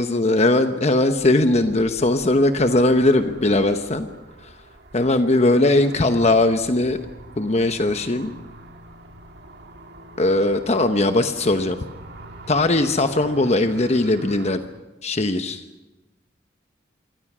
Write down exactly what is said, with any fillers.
Hemen, hemen sevindin. Dur, son soruda kazanabilirim bilemezsen. Hemen bir böyle en kallı abisini bulmaya çalışayım. Ee, tamam ya, basit soracağım. Tarihi Safranbolu evleriyle bilinen şehir.